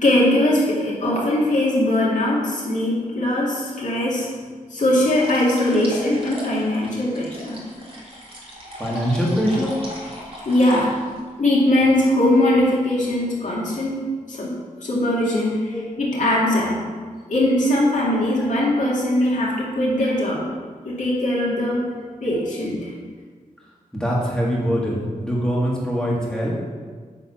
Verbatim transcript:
Caregivers often face burnout, sleep loss, stress, social isolation, and financial pressure. Financial pressure? Yeah, treatments, home modifications, constant su- supervision, it adds up. In some families, one person may have to quit their job to take care of the patient. That's heavy burden. Do governments provide help?